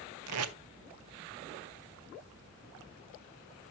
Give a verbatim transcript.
(no speech)